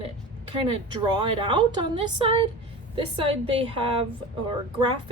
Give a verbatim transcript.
kind of draw it out on this side. This side they have, or graphic